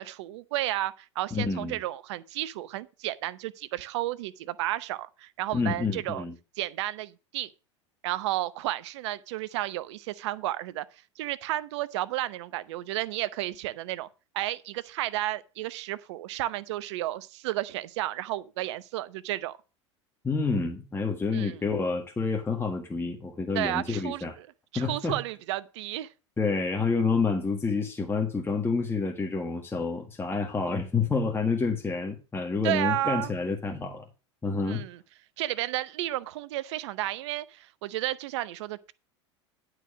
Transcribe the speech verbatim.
储物柜啊，然后先从这种很基础、嗯、很简单，就几个抽屉、几个把手，然后门这种简单的一定、嗯嗯嗯，然后款式呢，就是像有一些餐馆似的，就是贪多嚼不烂那种感觉。我觉得你也可以选择那种，哎，一个菜单一个食谱上面就是有四个选项，然后五个颜色，就这种。嗯，哎，我觉得你给我出了一个很好的主意，嗯、我回头研究一下。对啊，出出错率比较低。对，然后又能满足自己喜欢组装东西的这种小小爱好，然后还能挣钱，呃，如果能干起来就太好了。嗯哼，嗯，这里边的利润空间非常大，因为我觉得就像你说的，